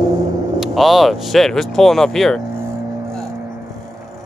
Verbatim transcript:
Oh shit, who's pulling up here?